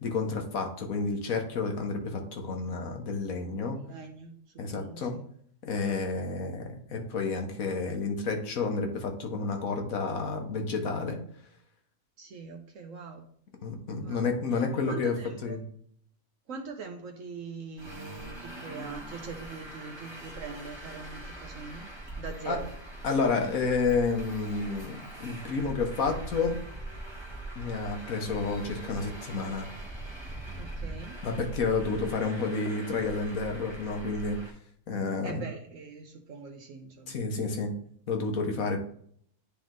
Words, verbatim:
di contraffatto, quindi il cerchio andrebbe fatto con eh, del legno, Legno, super, sì. esatto, e, e poi anche l'intreccio andrebbe fatto con una corda vegetale. Sì, ok, wow. Mm, mm, Non Wow. è, non è E quello che quanto ho fatto tempo? io. Quanto tempo ti, ti crea, cioè cioè, ti, ti- ti- ti prende fare un caposaldo? Da zero? Ah, allora, ehm, il primo che ho fatto mi ha preso circa una settimana. Ok. Ma perché ho dovuto fare un po' di trial and error, no? Quindi E eh, beh, eh, suppongo di sì, insomma. sì, sì, sì, l'ho dovuto rifare.